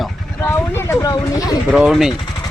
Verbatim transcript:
brownie brownie